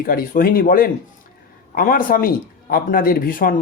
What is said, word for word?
সোহিনী বলেন, আমার স্বামী আপনাদের ভীষণ